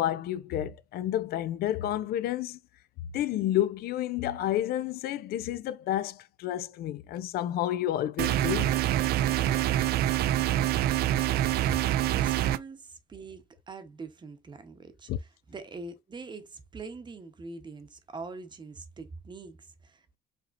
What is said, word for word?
what you get. And the vendor confidence, they look you in the eyes and say, this is the best, trust me, and somehow you always do. Restaurants speak a different language. They, they explain the ingredients, origins, techniques,